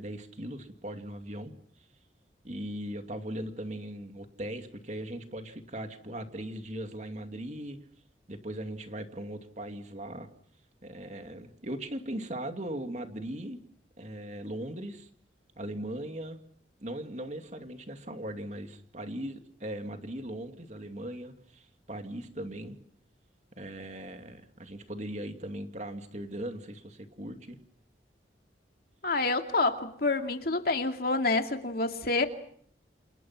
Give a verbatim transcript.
dez quilos que pode no avião. E eu tava olhando também hotéis, porque aí a gente pode ficar, tipo, ah, três dias lá em Madrid, depois a gente vai para um outro país lá. É, eu tinha pensado Madrid, é, Londres, Alemanha, não, não necessariamente nessa ordem, mas Paris, é, Madrid, Londres, Alemanha, Paris também. É, a gente poderia ir também para Amsterdã, não sei se você curte. Ah, eu topo. Por mim, tudo bem. Eu vou nessa com você.